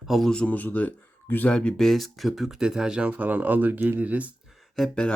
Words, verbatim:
Havuzumuzu da güzel bir bez, köpük, deterjan falan alır geliriz. Hep beraber